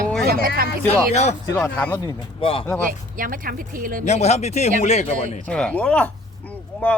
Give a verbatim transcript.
ยังไม่ทำพิธีเลยสิรอถามแล้วนี่ว่ายังไม่ทำพิธีเลยยังไม่ทำพิธีหูเลขกับวันนี้